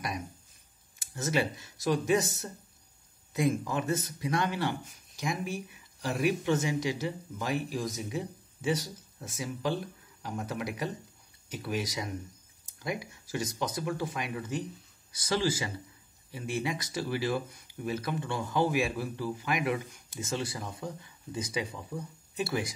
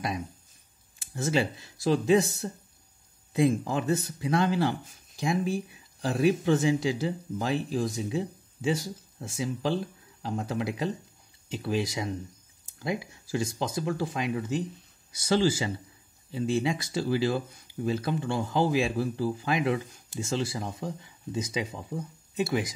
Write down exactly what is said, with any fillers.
time. This is clear. So this thing or this phenomena can be uh, represented by using this uh, simple uh, mathematical equation, right? So it is possible to find out the solution. In the next video, we will come to know how we are going to find out the solution of uh, this type of uh, equation.